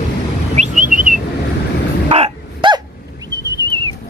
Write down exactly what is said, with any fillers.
(no speech)